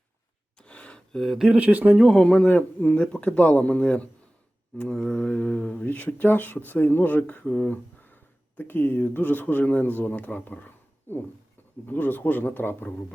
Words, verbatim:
Дивлячись на нього, мене не покидало мене відчуття, що цей ножик такий дуже схожий на Ензо, на трапор. Ну, дуже схожий на трапор, грубо.